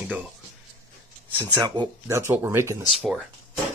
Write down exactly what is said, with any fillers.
though, since that what that's what we're making this for.